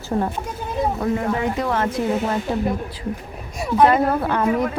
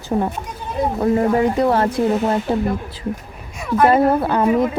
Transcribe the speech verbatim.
না, অন্যের বাড়িতেও আছে এরকম একটা বিচ্ছু। যাই হোক, আমি তো